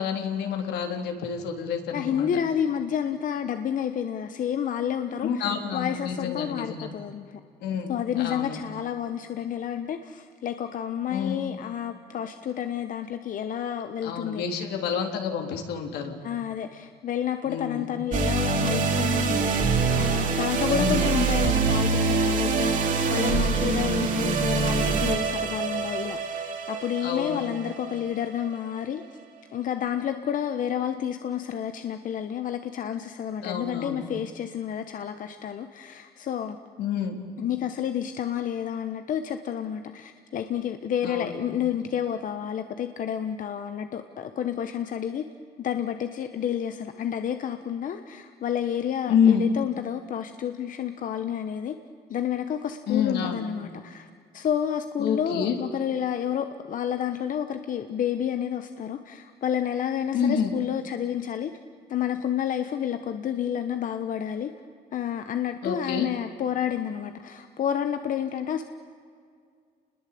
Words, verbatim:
కానీ హిందీ మనకు రాదని చెప్పేసేసి యాహ్! హిందీ వదిలేసాననమాట. రాదు ఈ మధ్య అంతా డబ్బింగ్ అయిపోయింది గదా! సేమ్ వాళ్ళే ఉంటారు. హ్మ్. అవునవును. వాయిసెస్ అంతా నిజంగానే. నిజంగానే. మారిపోతదంతా. హ్మ్. సో, అది నిజంగా అవును. చాలా బావుంది చూడండి. ఎలా అంటే లైక్ ఒక అమ్మాయి హ్మ్. ఆహ్, ప్రాస్టిట్యూట్ అనే దాంట్లోకి ఎలా అవును. వెళ్తుంది. వేశ్యగా బలవంతంగా పంపిస్తూ ఉంటారు. ఆ! అదే. వెళ్ళినప్పుడు తనని తను హ్మ్. ఎలా మలుచుకునేది. ఆహ్, దాంట్లో గూడా కొంచెం ఉంటాయి గదా! పాలిటిక్స్ అనేవి లైక్ వాళ్ళని మంచిగా ఇన్‌ఫ్లుయెన్స్ చేయడం, వాళ్ళకి ఏం సలహాలుండవు ఇలా. అప్పుడు ఈమె అవును. వాళ్ళందరికి ఒక లీడర్‌గా మారి, ఇంకా దాంట్లోకి కూడా వేరే వాళ్ళు తీసుకొనొస్తారు గదా! చిన్న పిల్లల్ని. వాళ్ళకి ఛాన్స్ ఇస్తదనమాట. ఎందుకంటే ఈమె అవునవును. ఫేస్ చేసింది గదా! చాలా కష్టాలు. సో, హ్మ్. నీకసలు ఇది ఇష్టమా? లేదా? అన్నట్టు చెప్తదనమాట. లైక్ నీకు వేరే లై అవును. నువ్వు ఇంటికే పోతావా? లేకపోతే ఇక్కడే ఉంటావా? అన్నట్టు ఆహ్, కొన్ని క్వెషన్స్ అడిగి దాన్ని బట్టిచ్చి డీల్ చేస్తది. అండ్ అదే కాకుండా వాళ్ళ ఏరియా హ్మ్. ఏదైతే ఉంటదో ప్రాస్టిట్యూషన్ కాలనీ అనేది దాని వెనక ఒక స్కూల్ హ్మ్. అవును. ఉంటదనమాట. సో, ఆ స్కూల్‌లో ఓకే. ఒకరు ఇలా ఎవరో వాళ్ళ దాంట్లోనే ఒకరికి బేబీ అనేది వస్తారు. వాళ్ళని ఎలాగైనా సరే హుహు. స్కూల్‌లో చదివించాలి. మనకున్న లైఫ్ వీళ్ళకొద్దు వీళ్ళన్నా బాగుపడాలి. ఆహ్, అన్నట్టు ఓకే. ఆమె పోరాడిందనమాట. పోరాడినప్పుడు ఏంటంటే ఆ